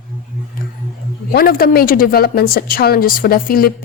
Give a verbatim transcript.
One of the major developments that challenges for the Philippines